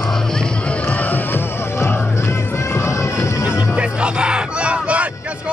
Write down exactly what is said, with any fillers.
Qu'est-ce qu'on veut?